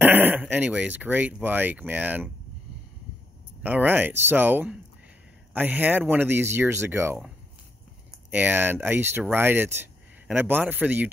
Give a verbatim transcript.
anyways, great bike, man. All right, so I had one of these years ago, and I used to ride it, and I bought it for the